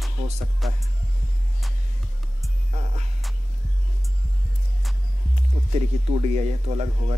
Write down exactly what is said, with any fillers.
हो सकता है। उत्तरी की टूट गया, ये तो अलग होगा।